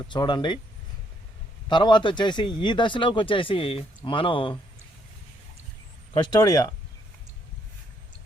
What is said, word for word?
చూడండి. తర్వాత వచ్చేసి ఈ దశలోకి వచ్చేసి మనం కస్టోడియా